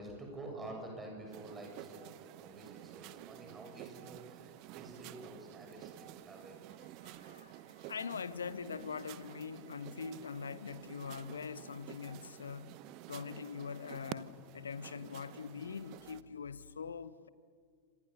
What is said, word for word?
to go all the time before like so busy. So I mean how easy to distill those habits away. I know exactly that what you mean and feel unlike that you are aware something is uh, dominating your uh, attention. What you mean keep you so